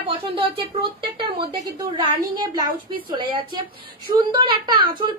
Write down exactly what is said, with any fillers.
পছন্দ হচ্ছে প্রত্যেকটার মধ্যে কিন্তু রানিং এ ব্লাউজ পিস চলে যাচ্ছে, সুন্দর একটা আঁচল